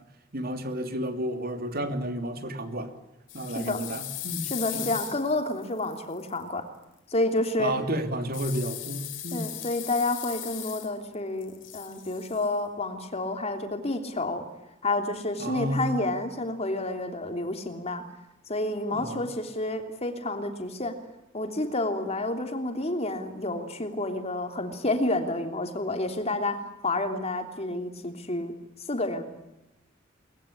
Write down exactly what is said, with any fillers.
羽毛球的俱乐部，或者说专门的羽毛球场馆啊来给你打。是的，是这样，更多的可能是网球场馆，所以就是啊，对，网球会比较多。对，所以大家会更多的去，嗯、呃，比如说网球，还有这个壁球，还有就是室内攀岩，现在会越来越的流行吧。所以羽毛球其实非常的局限。我记得我来欧洲生活第一年有去过一个很偏远的羽毛球馆，也是大家华人们大家聚着一起去，四个人